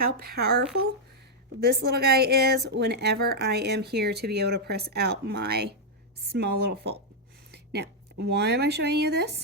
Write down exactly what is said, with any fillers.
how powerful this little guy is whenever I am here to be able to press out my small little fold. Now, why am I showing you this?